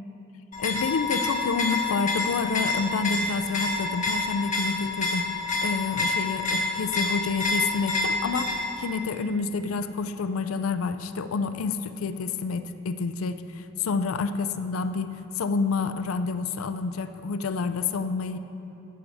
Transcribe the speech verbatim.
E, benim de çok yoğunluk vardı. Bu ara ben de biraz rahatladım. Perşembe günü götürdüm. E, şeye, tezi hocaya teslim ettim ama yine de önümüzde biraz koşturmacalar var. İşte onu enstitüye teslim edilecek. Sonra arkasından bir savunma randevusu alınacak. Hocalarla savunmayı